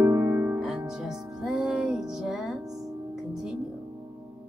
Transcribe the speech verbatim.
and just play, just continue.